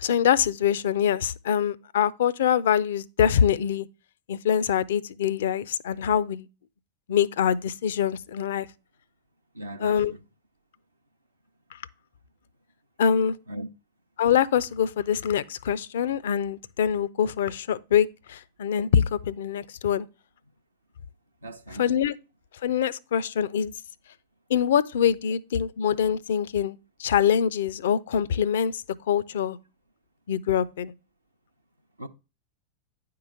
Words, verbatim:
So in that situation, yes, um, our cultural values definitely influence our day-to-day lives and how we make our decisions in life. Yeah, that's Um, true. um, Right. I would like us to go for this next question, and then we'll go for a short break, and then pick up in the next one. That's For fine. the next, for the next question is, in what way do you think modern thinking challenges or complements the culture you grew up in?